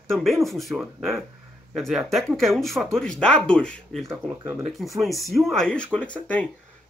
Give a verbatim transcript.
também não funciona, né? Quer dizer, a técnica é um dos fatores dados, ele está colocando, né, que influenciam a escolha que você tem.